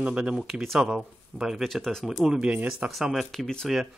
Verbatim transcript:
No, będę mu kibicował, bo jak wiecie, to jest mój ulubieniec, tak samo jak kibicuję